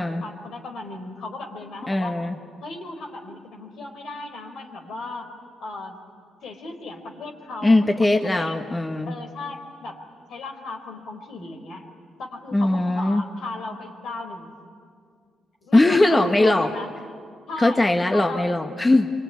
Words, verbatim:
ผ่านเขาได้ประมาณนึงเขาก็แบบเดินมา เอเขาบอกว่า อ เฮ้ย ยูทำแบบนี้กับการท่องเที่ยวไม่ได้นะ มันแบบว่า เอ่อ เสียชื่อเสียงประเทศเขา อืม ประเทศเรคนดูแา ล เออ เออ ใช่ แบบใช้ราคาคนท้องถิ่น ไรเงี้ย สักพักหนึ่องืเขาก็ เอ่อ ม พาเราไปเจ้าหนึ่ง ไม่ ไม่ได้หลอกในหลอก นะ ใช่ เข้าใจแล้ว ใชหลอกในหลอ่ ก